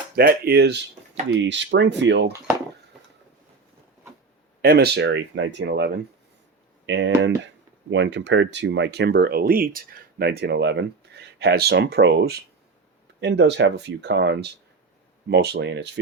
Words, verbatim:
that is the Springfield Emissary nineteen eleven, and when compared to my Kimber Elite nineteen eleven, has some pros and does have a few cons, mostly in its